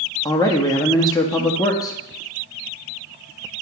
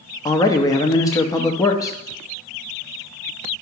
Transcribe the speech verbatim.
Already we have a Minister of Public Works.